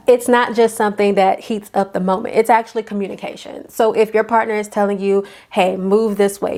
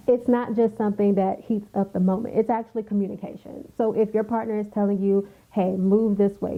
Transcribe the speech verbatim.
It's not just something that heats up the moment. It's actually communication. So if your partner is telling you, hey, move this way,